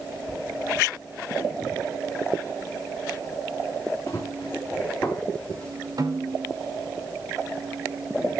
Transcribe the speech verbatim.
(no speech)